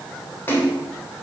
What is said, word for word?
(no speech)